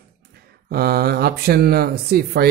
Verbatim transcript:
option C five